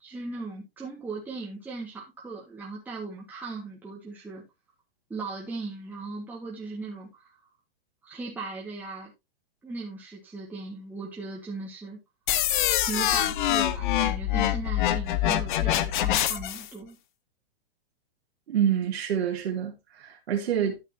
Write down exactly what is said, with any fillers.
就是那种中国电影鉴赏课，然后带我们看了很多就是老的电影，然后包括就是那种黑白的呀那种时期的电影，我觉得真的是挺有感触的，感觉跟现在的电影风格确实差蛮多。嗯，是的，是的，而且